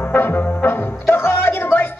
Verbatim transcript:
Кто ходит в гости